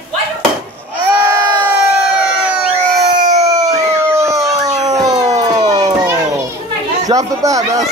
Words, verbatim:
Drop the bat, man.